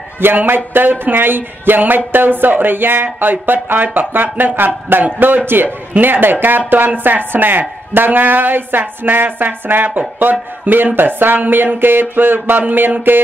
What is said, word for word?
yang mạch tơ ngay yang mạch tơ sộ rây ya oi bật oi bọc gọt nâng ật đằng đôi chị nè để ca toàn sạc sna đằng ơi sạc sna sạc sna bộc bột miên bờ sang miên kê phơ bon miên kê